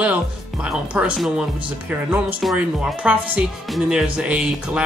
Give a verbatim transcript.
well, my own personal one, which is a paranormal story, Noir Prophecy, and then there's a collaboration